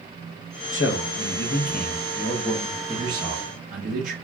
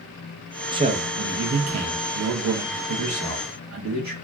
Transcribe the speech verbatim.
So, when evening came, the old woman hid herself under the tree.